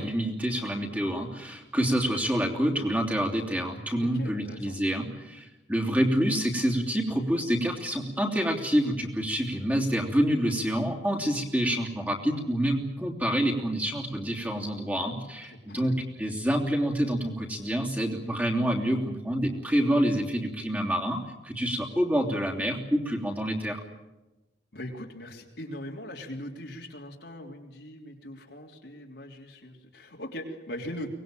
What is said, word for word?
limité sur la météo, hein, que ça soit sur la côte ou l'intérieur des terres, hein. Tout le monde OK. peut l'utiliser, hein. Le vrai plus, c'est que ces outils proposent des cartes qui sont interactives où tu peux suivre les masses d'air venues de l'océan, anticiper les changements rapides ou même comparer les conditions entre différents endroits, hein. Donc, les implémenter dans ton quotidien, ça aide vraiment à mieux comprendre et prévoir les effets du climat marin, que tu sois au bord de la mer ou plus loin dans les terres. Bah, écoute, merci énormément. Là, je vais noter juste un instant, Windy, Météo France, les magistes. OK, bah, j'ai noté.